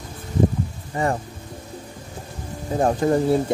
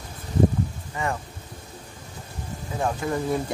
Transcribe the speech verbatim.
Thấy không? Cái đầu sẽ lên nghiêm